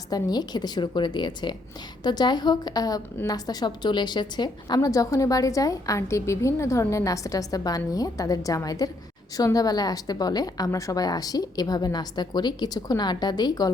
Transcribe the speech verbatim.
নাস্তা নিয়ে খেতে শুরু করে দিয়েছে। তো যাই হোক, নাস্তা সব চলে এসেছে। আমরা যখনই বাড়ি যাই আন্টি বিভিন্ন ধরনের নাস্তা টাস্তা বানিয়ে তাদের জামাইদের সন্ধ্যাবেলায় আসতে বলে। আমরা সবাই আসি, এভাবে নাস্তা করি, কিছুক্ষণ আড্ডা দিই, গল্প